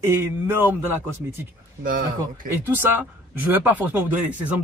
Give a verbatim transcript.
énorme dans la cosmétique. D'accord. Okay. Et tout ça, je ne vais pas forcément vous donner des exemples